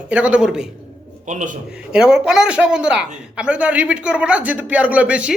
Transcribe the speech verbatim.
এটা কত পড়বে? পনেরোশো। এটা পড়বে পনেরোশো বন্ধুরা। আমরা কিন্তু রিপিট করবো না, যেহেতু পেয়ারগুলো বেশি।